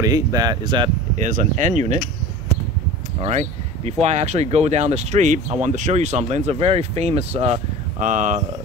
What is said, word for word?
that is that is an end unit. All right. Before I actually go down the street, I wanted to show you something. It's a very famous uh, uh,